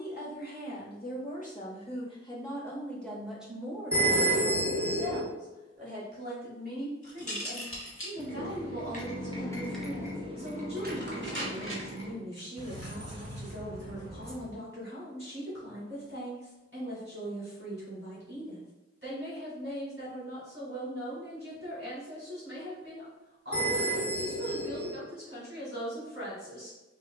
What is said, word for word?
the other hand, there were some who had not only done much more than themselves, but had collected many pretty and even valuable ornaments for their friends. So when Julie knew if she had not to go with her to call on Doctor Holmes, she declined with thanks and left Julia free to invite Edith. They may have names that are not so well known, and yet their ancestors may have been almost as useful in building up this country as those of Francis.